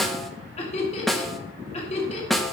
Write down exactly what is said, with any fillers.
(no speech)